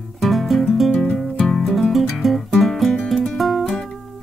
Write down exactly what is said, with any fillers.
(no speech)